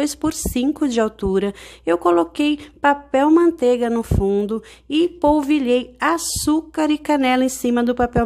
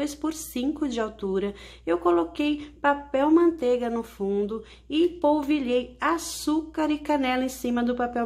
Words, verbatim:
dois por cinco de altura. Eu coloquei papel manteiga no fundo e polvilhei açúcar e canela em cima do papel